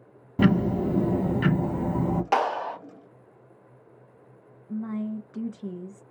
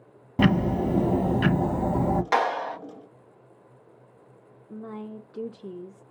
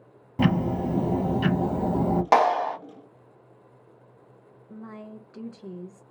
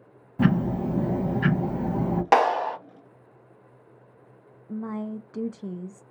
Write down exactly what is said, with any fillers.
My duties